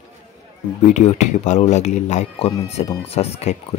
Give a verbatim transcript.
ভিডিওটি ভালো লাগলে লাইক, কমেন্টস এবং সাবস্ক্রাইব করুন।